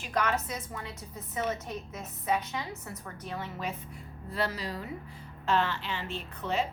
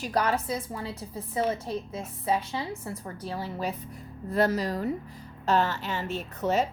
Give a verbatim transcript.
Two goddesses wanted to facilitate this session since we're dealing with the moon uh, and the eclipse.